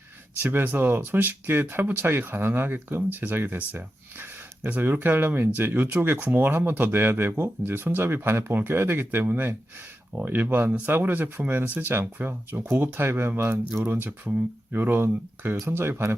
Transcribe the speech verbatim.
집에서 손쉽게 탈부착이 가능하게끔 제작이 됐어요. 그래서 이렇게 하려면 이제 이쪽에 구멍을 한 번 더 내야 되고 이제 손잡이 반해봉을 껴야 되기 때문에 어, 일반 싸구려 제품에는 쓰지 않고요. 좀 고급 타입에만 요런 제품, 요런 그 손잡이 반해봉